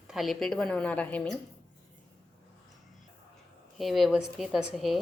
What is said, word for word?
थालीपीठ बनवणार आहे मी. हे व्यवस्थित असं हे